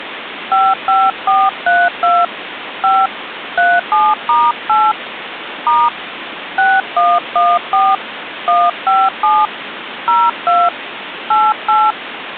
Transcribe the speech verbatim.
(no speech)